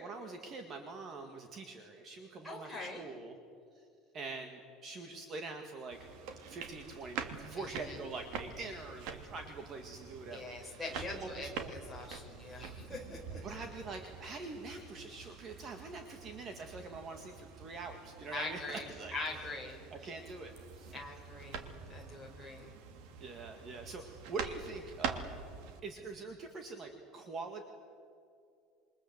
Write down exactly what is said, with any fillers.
When I was a kid, my mom was a teacher, and she would come home after Okay. school, and she would just lay down for like fifteen, twenty minutes before she had to go like make dinner or like drive to go places and do whatever. Yes, that She'd come mental home from school, exhaustion, yeah. but I'd be like, how do you nap for such a short period of time? If I nap fifteen minutes, I feel like I'm gonna want to sleep for three hours. You know what I I mean? agree. Like, I agree. I can't do it. I agree. I do agree. Yeah, yeah. So, what do you think? Um, is, there, is there a difference in like quality?